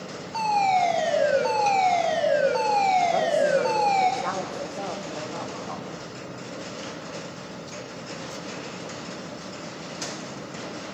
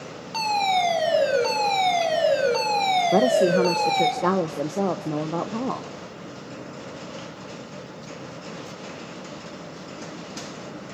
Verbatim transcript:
Let us see how much the church scholars themselves know about Paul.